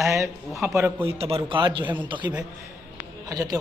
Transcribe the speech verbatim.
है, वहाँ पर कोई तबरुकात जो है मुंतखब है। हज़रत